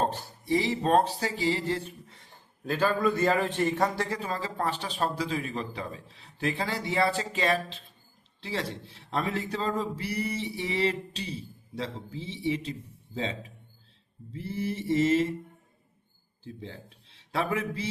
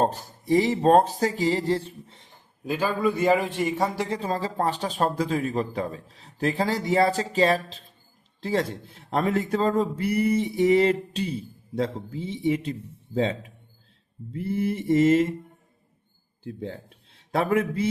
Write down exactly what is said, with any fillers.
Box, এই box থেকে যে লেটারগুলো দেওয়া রয়েছে এখান থেকে তোমাকে পাঁচটা শব্দ তৈরি করতে হবে। তো এখানে দেওয়া আছে ক্যাট, ঠিক আছে, আমি লিখতে পারবো বি এ টি, দেখো B A T bat, B A T bat, তারপরে বি